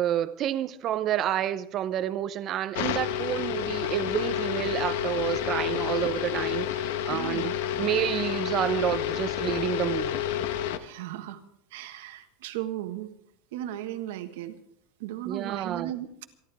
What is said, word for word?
uh, things from their eyes, from their emotion. And in that whole movie, every female actor was crying all over the time, and male leads are not just leading the movie. True. Even I didn't like it. Don't know why. Yeah,